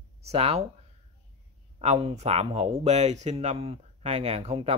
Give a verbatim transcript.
sáu. Ông Phạm Hữu B sinh năm hai nghìn không trăm